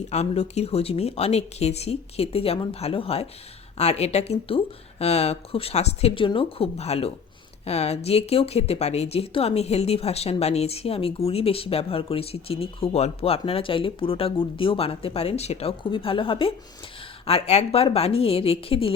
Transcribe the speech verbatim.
আমলকির হজমি অনেক খেয়েছি, খেতে যেমন ভালো হয় আর এটা কিন্তু খুব স্বাস্থ্যের জন্য খুব ভালো, যে কেউ খেতে পারে। যেহেতু আমি হেলদি ভার্সন বানিয়েছি, আমি গুড়ই বেশি ব্যবহার করেছি, চিনি খুব অল্প। আপনারা চাইলে পুরোটা গুড় দিয়েও বানাতে পারেন, সেটাও খুবই ভালো হবে। আর একবার বানিয়ে রেখে দিলে